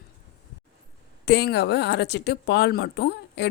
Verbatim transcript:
தேங்காவை அரைச்சிட்டு பால் மட்டும்